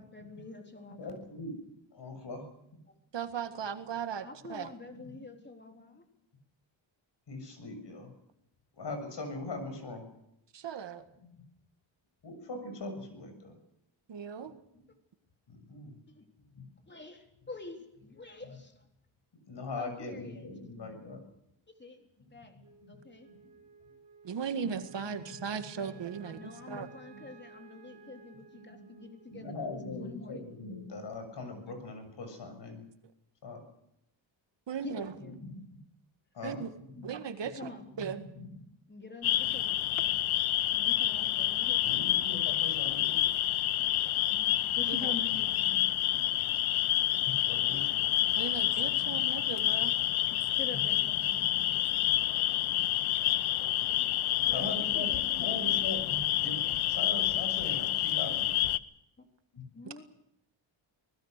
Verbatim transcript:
Beverly Hills Chihuahua. Gewoon vlug. So far, I'm glad I tried. Beverly Hills Chihuahua. He's asleep, yo. What happened? Tell me what happened. What's wrong? Shut up. What the fuck you talking to like that? You? Mm-hmm. Please, please, please. You know how I get it like that. Sit back, okay? You ain't even side side stroking. You know, you stop. I'm cousin. I'm the lit cousin, but you guys can get it together. That I come to Brooklyn and put something in. Stop. Where's that? Um, Lena, get you. Get under the cover. Lena, get your nigga, bro. Get up there.